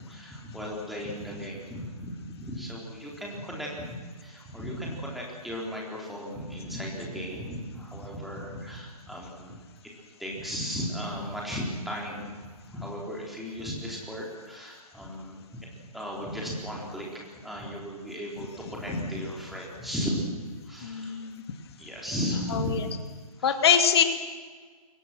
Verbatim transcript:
while playing the game. So you can connect or you can connect your microphone inside the game. However, um, it takes uh, much time. However, if you use Discord, um, it, uh, with just one click, uh, you will be able to connect to your friends. Mm. Yes. Oh yes. But I see